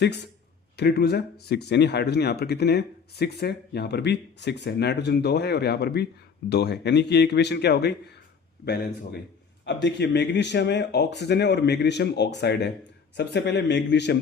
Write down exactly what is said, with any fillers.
Six, three to ज़ा six, यानी hydrogen यहाँ पर कितने हैं, सिक्स है, यहाँ पर भी सिक्स है, नाइट्रोजन दो है और यहाँ पर भी दो है, यानी कि इक्वेशन क्या हो गई, बैलेंस हो गई। अब देखिए मैग्नीशियम है, ऑक्सीजन है और मैग्नीशियम ऑक्साइड है। सबसे पहले मैग्नीशियम